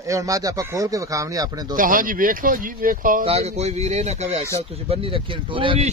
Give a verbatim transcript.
ਇਹ ਹੁਣ ਮੱਝ ਆਪਾਂ ਖੋਲ ਕੇ ਵਿਖਾਵਣੀ ਆਪਣੇ ਦੋਸਤਾਂ ਨੂੰ। ਹਾਂਜੀ ਵੇਖੋ ਜੀ ਵੇਖੋ, ਤਾਂ ਕਿ ਕੋਈ ਵੀਰ ਇਹ ਨਾ ਕਹੇ ਅੱਛਾ ਤੁਸੀਂ ਬੰਨੀ ਰੱਖੀ ਟੋਰੇ